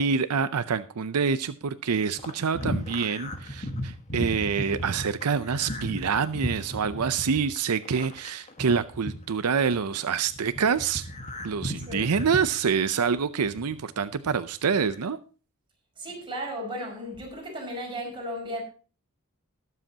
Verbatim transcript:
ir a, a Cancún, de hecho, porque he escuchado también eh, acerca de unas pirámides o algo así. Sé que, que la cultura de los aztecas, los Sí. indígenas, es algo que es muy importante para ustedes, ¿no? Sí, claro. Bueno, yo creo que también allá en Colombia